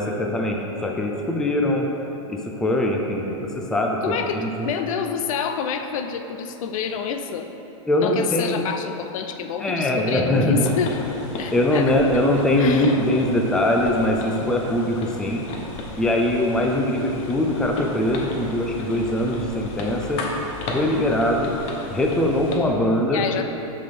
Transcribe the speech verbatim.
secretamente. Só que eles descobriram, isso foi, enfim, processado. Como é que, meu Deus do céu, como é que foi de, descobriram isso? Eu não, não que isso tenho... seja a parte importante, que bom que é. descobriram isso. eu, não, né, eu não tenho muito bem os detalhes, mas isso foi a público, sim. E aí, o mais incrível de tudo, o cara foi preso, cumpriu acho que dois anos de sentença, foi liberado, retornou com a banda. E aí já...